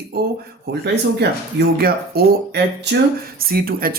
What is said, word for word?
O whole twice हो गया, ये हो गया O H C to H